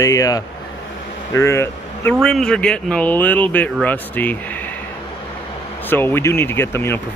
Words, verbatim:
They, uh, they're, uh, the rims are getting a little bit rusty. So we do need to get them, you know,